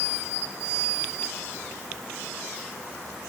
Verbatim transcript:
(no speech)